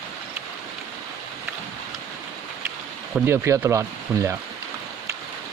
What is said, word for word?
คนเดียวเพียวตลอดคุณแล้ว